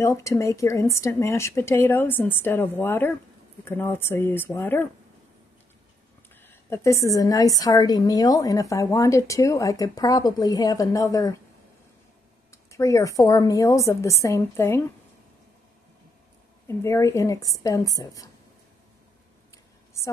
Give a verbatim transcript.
milk to make your instant mashed potatoes instead of water. You can also use water. But this is a nice hearty meal, and if I wanted to, I could probably have another three or four meals of the same thing. And very inexpensive.